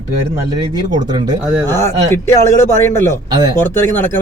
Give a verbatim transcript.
നല്ല രീതിയിൽ കൊടുത്തിട്ടുണ്ട്. കിട്ടിയ ആളുകൾ പറയണ്ടല്ലോ പുറത്തിറങ്ങി നടക്കാൻ